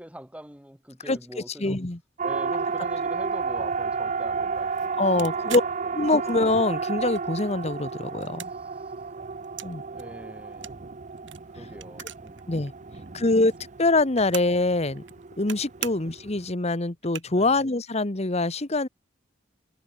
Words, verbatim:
그 잠깐 그게 그렇지, 뭐 그래서 그치. 네 그래서 그런 안타깝죠. 얘기를 해도 뭐 아 그건 절대 안 어 된다고 그거 얘기를 못 하고 먹으면 굉장히 고생한다고 그러더라고요. 음. 예. 그러게요. 네. 그 특별한 날엔 음식도 음식이지만은 또 네. 좋아하는 사람들과 시간